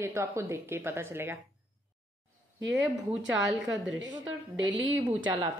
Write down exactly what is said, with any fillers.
ये तो आपको देख के ही पता चलेगा। ये भूचाल का दृश्य, तो डेली भूचाल आता है।